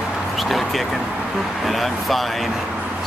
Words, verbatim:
Still kicking, and I'm fine.